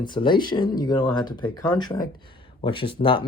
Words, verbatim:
Installation, you're gonna have to pay contract, which is not